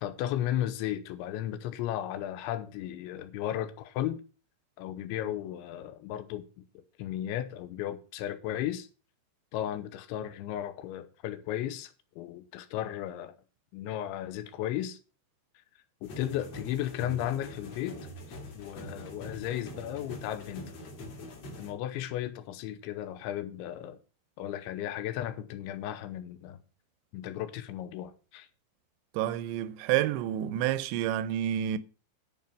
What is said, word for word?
فبتاخد منه الزيت وبعدين بتطلع على حد ي- بيورد كحول، او بيبيعوا آه، برضو بكميات او بيبيعوا بسعر كويس. طبعا بتختار نوع كو- كحول كويس، وبتختار آه، نوع زيت كويس، وبتبدأ تجيب الكلام ده عندك في البيت و- وأزايز بقى وتعبي انت. الموضوع فيه شوية تفاصيل كده، لو حابب آه، أقول لك عليها حاجات أنا كنت مجمعها من آه، من تجربتي في الموضوع. طيب حلو ماشي يعني.